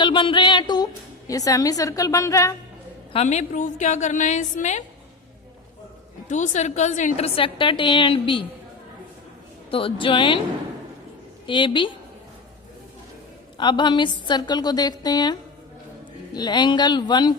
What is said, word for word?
Circle बन रहे हैं टू, ये सेमी सर्कल बन रहा है। हमें प्रूव क्या करना है इसमें, to circles intersect at A and B, तो जॉइन ए बी। अब हम इस सर्कल को देखते हैं, एंगल वन